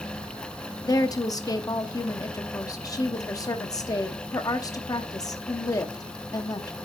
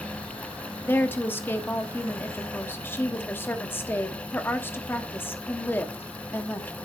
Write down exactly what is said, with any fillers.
There to escape all human intercourse, she with her servants stayed, her arts to practice, and lived, and left